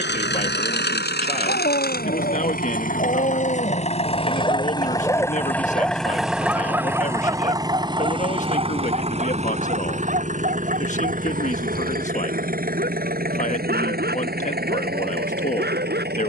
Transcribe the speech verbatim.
saved by her when she was a child, and was now again in her power, and that her old nurse would never be satisfied with her, whatever she did, but would always think her wicked to be a fox at all. There seemed good reason for her dislike. If I had believed one-tenth part of what I was told, there